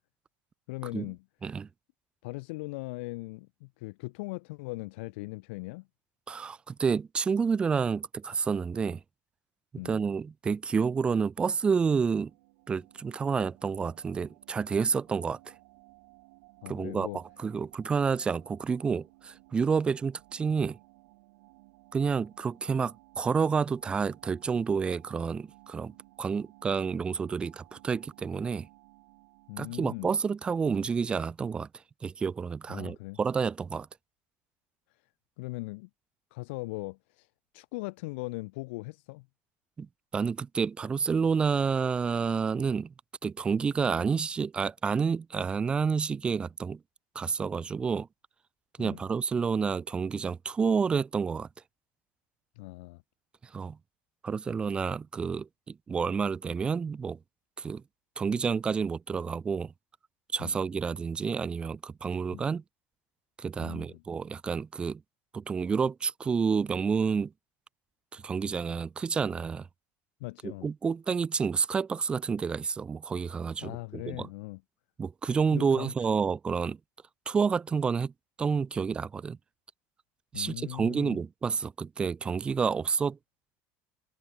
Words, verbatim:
그, 그러면은 음, 음. 바르셀로나엔 그 교통 같은 거는 잘 돼 있는 편이야? 그때 친구들이랑 그때 갔었는데, 음. 일단은 내 기억으로는 버스를 좀 타고 다녔던 것 같은데, 잘 돼 있었던 것 같아. 그 아, 그래. 뭔가 뭐 막 그 불편하지 않고, 그리고 유럽의 좀 특징이 그냥 그렇게 막 걸어가도 다 될 정도의 그런, 그런 관광 명소들이 다 붙어 있기 때문에, 딱히 막 음. 버스를 타고 움직이지 않았던 것 같아. 내 기억으로는 다 아, 그냥 그래. 걸어 다녔던 것 같아. 그러면은 가서 뭐 축구 같은 거는 보고 했어? 나는 그때 바르셀로나는 그때 경기가 아닌 시, 아, 안, 안 하는 시기에 갔던, 갔어가지고, 그냥 음. 바르셀로나 경기장 투어를 했던 것 같아. 아, 그래서 바르셀로나 그, 뭐 얼마를 떼면, 뭐, 그 경기장까지는 못 들어가고, 음. 좌석이라든지 아니면 그 박물관, 그 다음에 음. 뭐 약간 그, 보통 유럽 축구 명문 그 경기장은 크잖아. 맞지? 그 어. 꽃- 꽃당이층 뭐 스카이박스 같은 데가 있어. 뭐 거기 가가지고 아, 보고 그래. 막 어. 뭐 그 그 정도 강, 해서 그런 투어 같은 거는 했던 기억이 나거든. 실제 경기는 음. 못 봤어. 그때 경기가 없었던